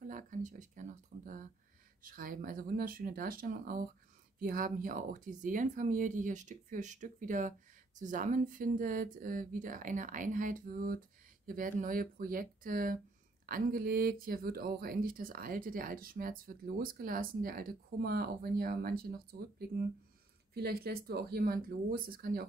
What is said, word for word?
Verlag, kann ich euch gerne noch drunter schreiben. Also wunderschöne Darstellung auch. Wir haben hier auch die Seelenfamilie, die hier Stück für Stück wieder zusammenfindet, äh, wieder eine Einheit wird. Hier werden neue Projekte angelegt. Hier wird auch endlich das Alte, der alte Schmerz wird losgelassen, der alte Kummer, auch wenn hier manche noch zurückblicken. Vielleicht lässt du auch jemand los. Es kann ja auch